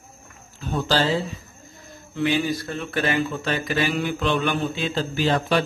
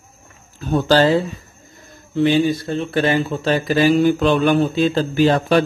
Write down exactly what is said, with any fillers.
होता है, मेन इसका जो क्रैंक होता है, क्रैंक में प्रॉब्लम होती है तब भी आपका